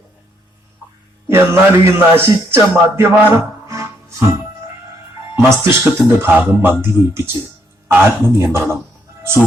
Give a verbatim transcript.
എന്നാൽ ഈ നശിച്ച മദ്യപാനം മസ്തിഷ്കത്തിന്റെ ഭാഗം മന്ദീഭവിപ്പിച്ച് ആത്മനിയന്ത്രണം